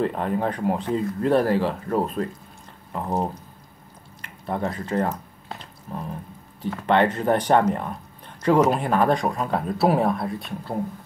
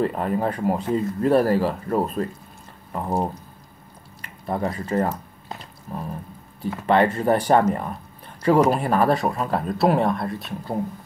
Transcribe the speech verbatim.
碎啊，应该是某些鱼的那个肉碎，然后大概是这样，嗯，白汁在下面啊，这个东西拿在手上感觉重量还是挺重的。